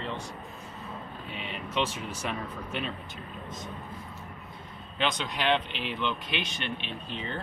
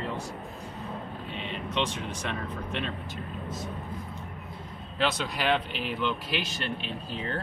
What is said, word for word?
materials and closer to the center for thinner materials. We also have a location in here